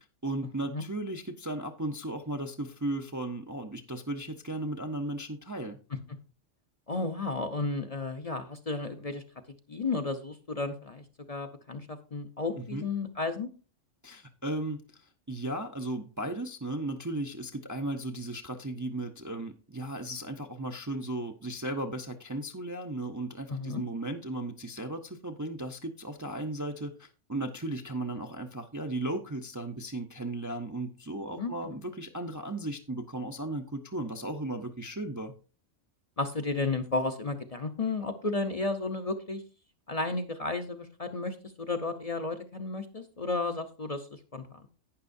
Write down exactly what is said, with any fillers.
Und Mhm. natürlich gibt's dann ab und zu auch mal das Gefühl von: „Oh, ich das würde ich jetzt gerne mit anderen Menschen teilen.“ Oh, wow. Und, äh, ja, hast du dann irgendwelche Strategien oder suchst du dann vielleicht sogar Bekanntschaften auf Mhm. diesen Reisen? Ähm, ja, also beides, ne? Natürlich, es gibt einmal so diese Strategie mit, ähm ja, es ist einfach auch mal schön, so sich selber besser kennenzulernen, ne, und einfach diesen Mhm. Moment immer mit sich selber zu verbringen. Das gibt's auf der einen Seite. Und natürlich kann man dann auch einfach, ja, die Locals da ein bisschen kennenlernen und so auch Mhm. mal wirklich andere Ansichten bekommen aus anderen Kulturen, was auch immer wirklich schön war. Machst du dir denn im Voraus immer Gedanken, ob du dann eher so eine wirklich alleinige Reise bestreiten möchtest oder dort eher Leute kennen möchtest? Oder sagst du, das ist spontan?